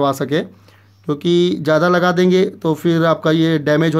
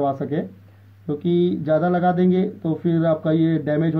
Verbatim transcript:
आ सके, क्योंकि ज़्यादा लगा देंगे तो फिर आपका ये डैमेज हो